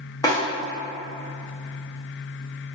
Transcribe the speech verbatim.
(no speech)